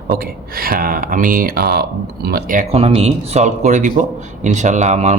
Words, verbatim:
ওকে, হ্যাঁ আমি এখন আমি সলভ করে দিব ইনশাল্লাহ। আমার